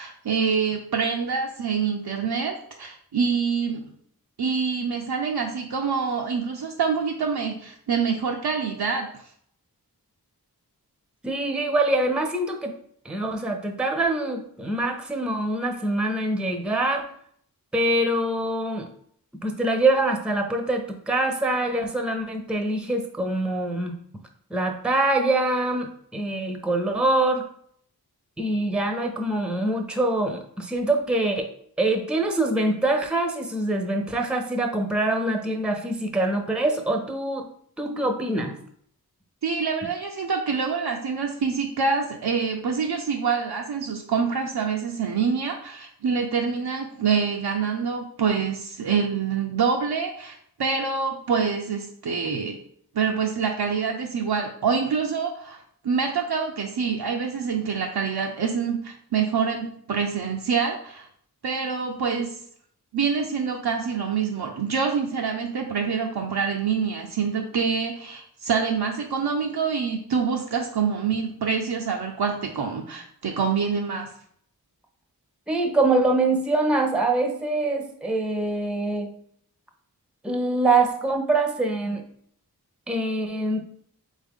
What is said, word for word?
eh, prendas en internet y, y me salen así como, incluso está un poquito me- de mejor calidad. Sí, yo igual, y además siento que, eh, o sea, te tardan máximo una semana en llegar, pero pues te la llevan hasta la puerta de tu casa, ya solamente eliges como la talla, el color, y ya no hay como mucho, siento que eh, tiene sus ventajas y sus desventajas ir a comprar a una tienda física, ¿no crees? ¿O tú, tú qué opinas? Sí, la verdad yo siento que luego en las tiendas físicas, eh, pues ellos igual hacen sus compras a veces en línea, le terminan eh, ganando pues el doble, pero pues este, pero pues la calidad es igual. O incluso me ha tocado que sí, hay veces en que la calidad es m- mejor en presencial, pero pues viene siendo casi lo mismo. Yo sinceramente prefiero comprar en línea, siento que sale más económico y tú buscas como mil precios a ver cuál te, con- te conviene más. Sí, como lo mencionas, a veces eh, las compras en,